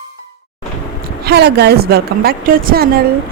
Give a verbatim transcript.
Hello guys, welcome back to our channel.